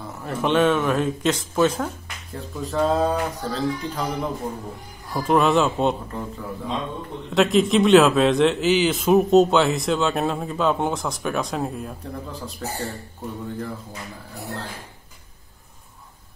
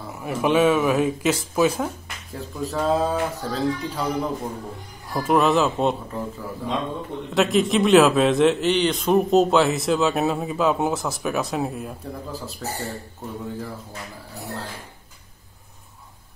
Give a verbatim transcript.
এইফালে হেৰি কেছ পইচা কেছ পইচা সেভেন্টি থাউজেণ্ডৰ ওপৰত হ'ব সত্তৰ হাজাৰ ওপৰত এটা কি কি বুলি ভাবে যে এই চুৰ ক'ৰ পৰা আহিছে বা কেনেধৰণৰ কিবা আপোনালোকৰ সাসপেক্ট আছে নেকি ইয়াত তেনেকুৱা সাসপেক্ট কৰিবলগীয়া হোৱা নাই নাই